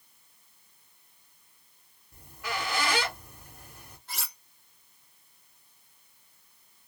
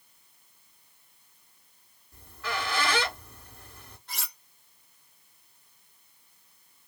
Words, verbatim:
(no speech)